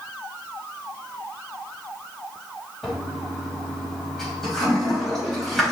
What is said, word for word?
(no speech)